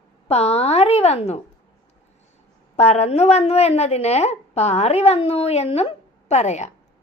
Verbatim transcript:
പാറി വന്നു. പറന്നു വന്നു എന്നതിന് പാറി വന്നു എന്നും പറയാം.